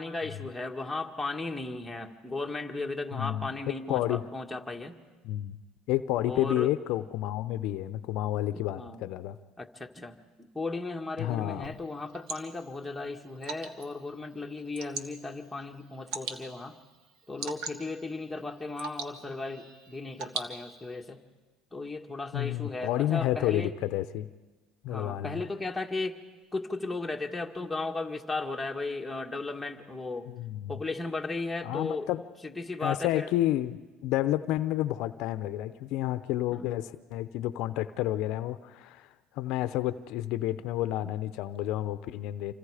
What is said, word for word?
पानी का इशू है, वहाँ पानी नहीं है, गवर्नमेंट भी अभी तक वहाँ पानी हम्म, नहीं एक पहुँच पौड़ी पहुँचा पाई है। हम्म, एक पौड़ी पे भी और है, एक कुमाऊं में भी है। मैं कुमाऊं वाले की बात कर हाँ, रहा था। अच्छा अच्छा, पौड़ी में हमारे घर में है, हाँ। तो वहाँ पर पानी का बहुत ज़्यादा इशू है, और गवर्नमेंट लगी हुई है अभी भी ताकि पानी की पहुँच हो सके वहाँ। तो लोग खेती वेती भी नहीं कर पाते वहाँ, और सर्वाइव भी नहीं कर पा रहे हैं उसकी वजह से। तो ये थोड़ा सा इशू हम्म, है। पौड़ी में अच्छा है थोड़ी पहले, दिक्कत ऐसी, हाँ गढ़वाल पहले में। तो क्या था कि कुछ कुछ लोग रहते थे, अब तो गांव का भी विस्तार हो रहा है भाई, डेवलपमेंट वो हम्म, पॉपुलेशन बढ़ रही है, तो हाँ मतलब सीधी सी बात है ऐसा है फिर। कि डेवलपमेंट में भी बहुत टाइम लग रहा है, क्योंकि यहाँ के लोग हम्म ऐसे हैं कि जो कॉन्ट्रैक्टर वगैरह हैं वो। अब मैं ऐसा कुछ इस डिबेट में वो लाना नहीं चाहूँगा जो हम ओपिनियन दे